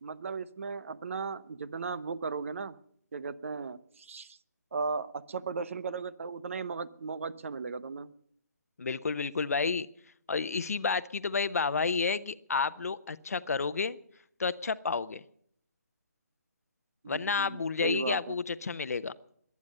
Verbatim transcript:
मतलब इसमें अपना जितना वो करोगे ना, क्या कहते हैं, अ, अच्छा प्रदर्शन करोगे तब उतना ही मौका मौका अच्छा मिलेगा तुम्हें। बिल्कुल बिल्कुल भाई। और इसी बात की तो भाई वाहवाही है कि आप लोग अच्छा करोगे तो अच्छा पाओगे, वरना आप हम्म, भूल सही जाइए कि बात आपको है। कुछ अच्छा मिलेगा।